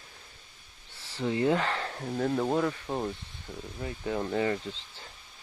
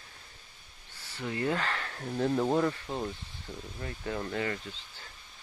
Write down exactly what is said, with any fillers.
So yeah, and then the waterfall is uh, right down there, just